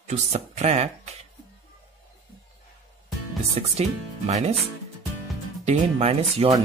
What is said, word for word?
to subtract the sixteen minus ten minus your